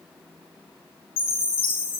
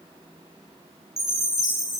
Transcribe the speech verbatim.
(no speech)